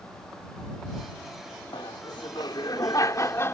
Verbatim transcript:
(no speech)